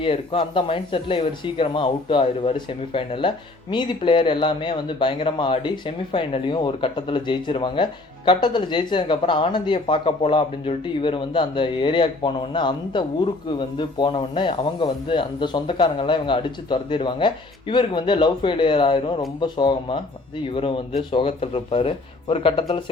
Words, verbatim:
இருக்கும். அந்த mind settle இவர் சீக்கிரமாக அவுட் ஆயிடுவார் செமிஃபைனலில். மீதி பிளேயர் எல்லாமே வந்து பயங்கரமாக ஆடி செமிஃபைனலையும் ஒரு கட்டத்தில் ஜெயிச்சிருவாங்க. கட்டத்தில் ஜெயிச்சதுக்கப்புறம் ஆனந்தியை பார்க்க போகலாம் அப்படின்னு சொல்லிட்டு இவர் வந்து அந்த ஏரியாவுக்கு போனவுடனே அந்த ஊருக்கு வந்து போனவுடனே அவங்க வந்து அந்த சொந்தக்காரங்கள்லாம் இவங்க அடித்து துரத்திடுவாங்க. இவருக்கு வந்து லவ் ஃபெயிலியர் ஆயிரும். ரொம்ப சோகமாக வந்து இவரும் வந்து சோகத்தில் இருப்பார். ஒரு கட்டத்தில்